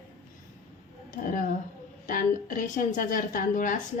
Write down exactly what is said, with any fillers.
तर तां रेशनचा जर तांदूळ असला